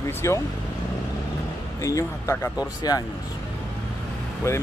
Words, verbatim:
Visión, niños hasta catorce años.